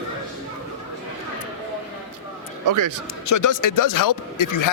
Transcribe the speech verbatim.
Okay, so it does it does help if you have